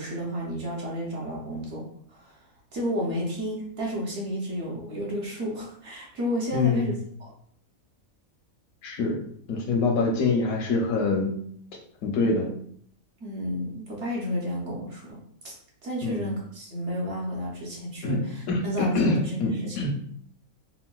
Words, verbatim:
是的话，你就要早点找到工作。结果我没听，但是我心里一直有有这个数，如果我现在才开始嗯，做。是，我觉得爸爸的建议还是很很对的。嗯，我爸一直会这样跟我说，但确实很可嗯惜，没有办法回到之前去很早做的这件事情。